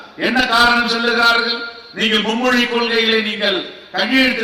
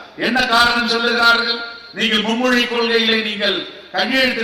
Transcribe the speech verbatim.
என்ன காரணம் சொல்லுகிறார்கள்? நீங்கள் மும்மொழி கொள்கையிலே நீங்கள் கையெழுத்து